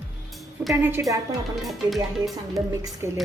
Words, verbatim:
फुटाण्याची डाळ पण आपण घातलेली आहे, चांगलं मिक्स केले.